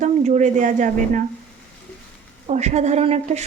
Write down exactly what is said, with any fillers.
একদম জোরে দেওয়া যাবে না। অসাধারণ একটা